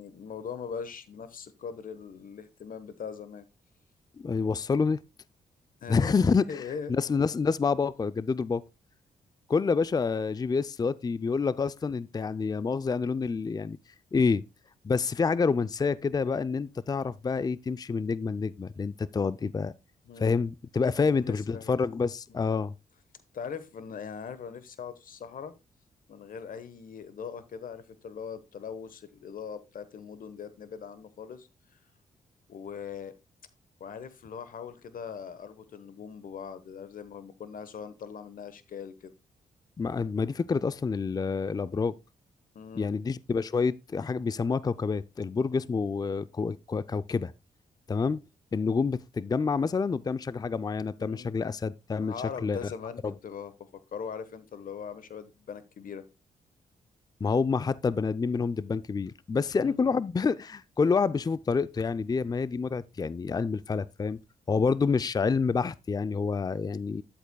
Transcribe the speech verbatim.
الموضوع ما بقاش بنفس القدر الاهتمام بتاع زمان. يوصلوا نت. الناس الناس الناس معاها باقه، جددوا الباقه. كل يا باشا جي بي اس دلوقتي بيقول لك اصلا انت يعني يا مؤاخذه يعني لون ال... يعني ايه. بس في حاجه رومانسيه كده بقى، ان انت تعرف بقى ايه تمشي من نجمه لنجمه، اللي انت تقعد ايه بقى. مم. فاهم، تبقى فاهم، انت مش لسه. بتتفرج بس. اه. انت عارف انا يعني عارف انا نفسي اقعد في الصحراء من غير اي اضاءة كده، عارف انت اللي هو التلوث الاضاءة بتاعت المدن ديت نبعد عنه خالص. و... وعارف اللي هو احاول كده اربط النجوم ببعض، عارف زي ما لما كنا سوا نطلع منها اشكال كده. ما, ما دي فكره اصلا ال- الابراج. مم. يعني دي بتبقى شويه حاجه بيسموها كوكبات. البرج اسمه آه، كو... كو... كوكبه. تمام. النجوم بتتجمع مثلا وبتعمل شكل حاجه معينه، بتعمل مم. شكل اسد، بتعمل العقرب شكل ده زمان عقرب. كنت ب- بفكره، عارف انت اللي هو عامل شبه الدبانة الكبيرة. ما هم حتى البني ادمين منهم دبان كبير، بس يعني كل واحد كل واحد بيشوفه بطريقته. يعني دي ما هي دي متعه يعني علم الفلك. فاهم، هو برضو مش علم بحت يعني، هو يعني